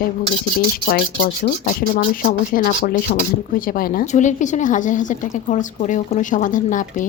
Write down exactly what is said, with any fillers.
সমস্যায় ভুগেছি বেশ কয়েক বছর। আসলে মানুষ সমস্যায় না পড়লে সমাধান খুঁজে পায় না। চুলের পিছনে হাজার হাজার টাকা খরচ করেও কোনো সমাধান না পেয়ে